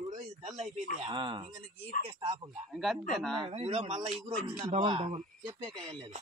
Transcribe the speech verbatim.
ఇది డల్ అయిపోయింది ఇంకా నీకు ఈట్కే స్టాప్ ఇంకా అంతేనా మళ్ళీ ఎగురు వచ్చింది చెప్పే కయ్యలేదు